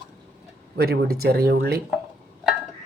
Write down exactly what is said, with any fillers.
ഒരു പിടി ചെറിയ ഉള്ളി,